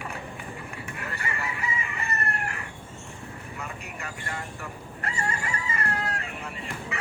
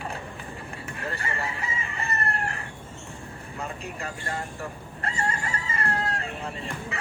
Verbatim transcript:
Restaurant. Marking, kabilaan to. Yung ano niya.